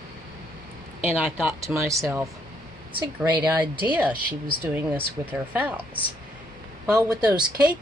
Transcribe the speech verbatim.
And I thought to myself, it's a great idea she was doing this with her fowls. Well, with those cake